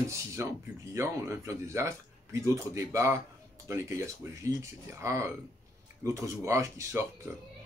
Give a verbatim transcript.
vingt-six ans, publiant L'influence des astres, puis d'autres débats dans les cahiers astrologiques, et cetera. D'autres ouvrages qui sortent